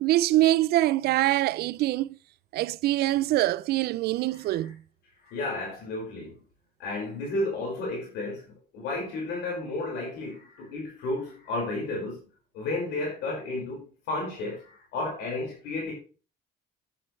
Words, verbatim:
which makes the entire eating experience uh, feel meaningful. Yeah, absolutely. And this is also explains why children are more likely to eat fruits or vegetables when they are cut into fun shapes or arranged creatively.